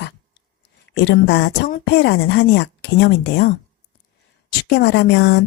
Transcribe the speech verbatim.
있었다. 이른바 청패라는 한의학 개념인데요. 쉽게 말하면